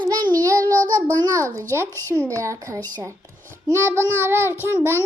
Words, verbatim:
Ben Minello da bana alacak. Şimdi arkadaşlar. Minel bana ararken ben